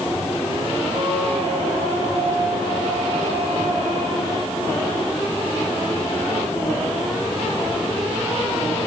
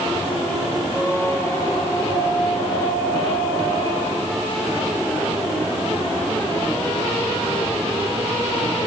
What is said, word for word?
(no speech)